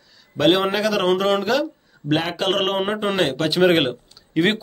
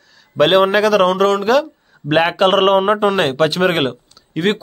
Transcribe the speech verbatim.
భలే ఉన్నాయి కదా, రౌండ్ రౌండ్గా బ్లాక్ కలర్లో ఉన్నట్టు ఉన్నాయి పచ్చిమిరకాయలు. ఇవి